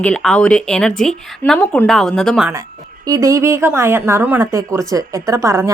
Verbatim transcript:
എങ്കിൽ ആ ഒരു എനർജി നമുക്കുണ്ടാവുന്നതുമാണ്. ഈ ദൈവികമായ നറുമണത്തെക്കുറിച്ച് എത്ര പറഞ്ഞ